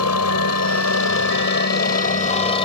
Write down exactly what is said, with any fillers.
(no speech)